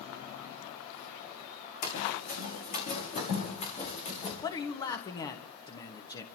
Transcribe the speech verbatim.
What are you laughing at?